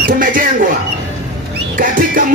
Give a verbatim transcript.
tumejengwa katika